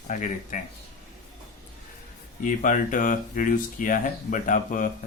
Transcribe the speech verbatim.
आगे देखते हैं। ये पार्ट रिड्यूस किया है, बट आप